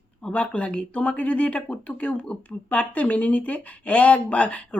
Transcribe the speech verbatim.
অবাক লাগে। তোমাকে যদি এটা করতে কেউ পারতে মেনে নিতে, একবার